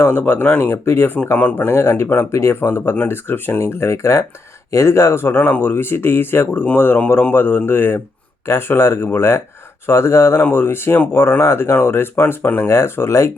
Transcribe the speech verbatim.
வந்து பார்த்தீங்கன்னா நீங்கள் பிடிஎஃப்னு கமெண்ட் பண்ணுங்கள். கண்டிப்பாக நான் பிடிஎஃப் வந்து பார்த்தீங்கன்னா டிஸ்கிரிப்ஷன் லிங்கில் வைக்கிறேன். எதுக்காக சொல்கிறேன், நம்ம ஒரு விஷயத்தை ஈஸியாக கொடுக்கும்போது ரொம்ப ரொம்ப அது வந்து கேஷுவலாக இருக்குது போல். ஸோ அதுக்காக தான் நம்ம ஒரு விஷயம் போடுறோன்னா அதுக்கான ஒரு ரெஸ்பான்ஸ் பண்ணுங்கள். So like